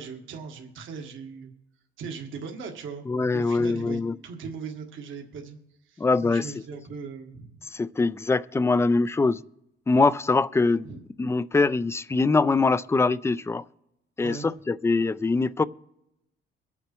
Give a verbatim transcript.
j'ai eu quinze, j'ai eu treize, j'ai eu... Tu sais, j'ai eu des bonnes notes, tu vois. Ouais, Au ouais, final, il ouais, ouais. valide toutes les mauvaises notes que j'avais pas dit. Ouais, Donc bah, je me c'est- dis un peu... euh, c'était exactement la même chose. Moi, faut savoir que mon père, il suit énormément la scolarité, tu vois. Et Ouais. sauf qu'il y avait, il y avait une époque